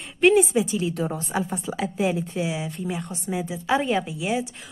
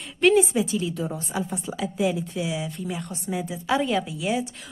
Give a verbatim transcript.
بالنسبة لدروس الفصل الثالث فيما يخص مادة الرياضيات،